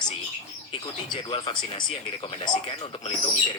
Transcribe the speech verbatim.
Ikuti jadwal vaksinasi yang direkomendasikan untuk melindungi dari